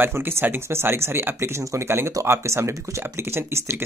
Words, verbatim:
mobile phone की settings में सारी की सारी एप्लीकेशंस को निकालेंगे तो आपके सामने भी कुछ एप्लीकेशन इस तरीके